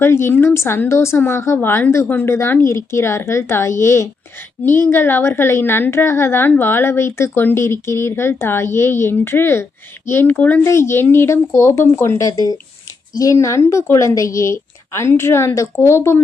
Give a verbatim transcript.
மக்கள் இன்னும் சந்தோஷமாக வாழ்ந்து கொண்டுதான் இருக்கிறார்கள் தாயே. நீங்கள் அவர்களை நன்றாகத்தான் வாழ வைத்து கொண்டிருக்கிறீர்கள் தாயே என்று என் குழந்தை என்னிடம் கோபம் கொண்டது. என் அன்பு குழந்தையே, அன்று அந்த கோபம்